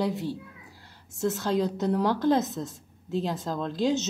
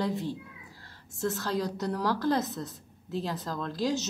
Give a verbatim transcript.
Ce sera nima qilasiz degan savolga